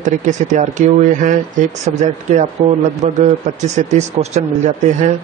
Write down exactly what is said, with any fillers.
तरीके से तैयार किए हुए हैं। एक सब्जेक्ट के आपको लगभग पच्चीस से तीस क्वेश्चन मिल जाते हैं।